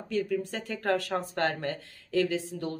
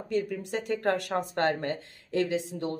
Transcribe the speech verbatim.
birbirimize tekrar şans verme evresinde olacağız.